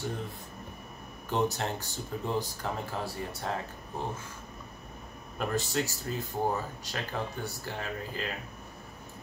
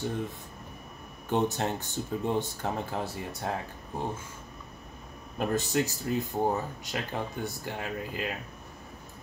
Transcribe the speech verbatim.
massive Gotenks Super Ghost Kamikaze attack. Oof. Number six three four. Check out this guy right here.